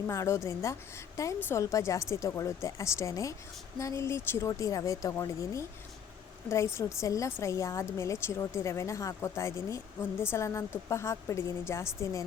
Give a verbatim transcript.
ಮಾಡೋದ್ರಿಂದ ಟೈಮ್ ಸ್ವಲ್ಪ ಜಾಸ್ತಿ ತೊಗೊಳುತ್ತೆ ಅಷ್ಟೇ. ನಾನಿಲ್ಲಿ ಚಿರೋಟಿ ರವೆ ತೊಗೊಂಡಿದ್ದೀನಿ. ಡ್ರೈ ಫ್ರೂಟ್ಸ್ ಎಲ್ಲ ಫ್ರೈ ಆದಮೇಲೆ ಚಿರೋಟಿ ರವೆನ ಹಾಕೋತಾ ಇದ್ದೀನಿ. ಒಂದೇ ಸಲ ನಾನು ತುಪ್ಪ ಹಾಕಿಬಿಟ್ಟಿದ್ದೀನಿ ಜಾಸ್ತಿನೇ.